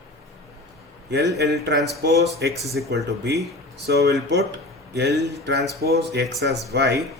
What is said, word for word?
L L transpose X is equal to B. So we'll put L transpose X as Y